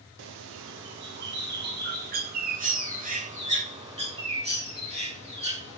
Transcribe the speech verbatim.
(no speech)